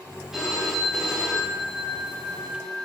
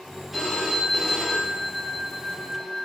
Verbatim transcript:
(no speech)